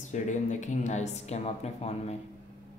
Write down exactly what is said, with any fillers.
video में देखेंगे guys कि हम अपने फ़ोन में